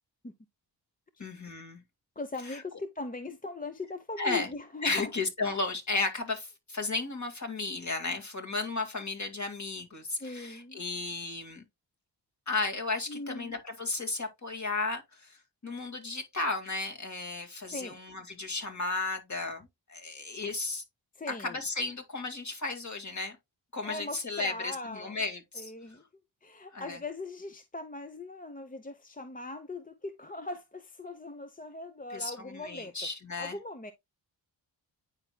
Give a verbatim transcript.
Uhum. Os amigos O que também estão longe da É, família. que estão longe. É, acaba f fazendo uma família, né, formando uma família de amigos. Sim. E, ah, eu acho que também dá Hum. pra você se apoiar no mundo digital, né, eh, fazer Sim. uma videochamada, eh, esse acaba Sim. sendo como a gente faz hoje, né, como a É, gente celebra esses mostrar, momentos. sim. Às É. vezes a gente tá mais no no videochamada do que com as pessoas ao nosso redor, algum momento, Pessoalmente, algum né. momento.